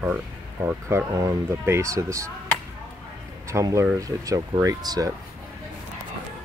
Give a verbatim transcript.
are, are cut on the base of the tumblers. It's a great set.